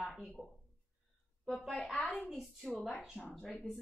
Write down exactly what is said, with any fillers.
not equal. But by adding these two electrons, right, this is